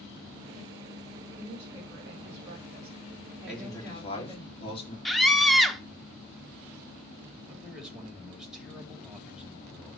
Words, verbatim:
eighteen fifty-five, Postman. Hitler is one of the most terrible authors in the world.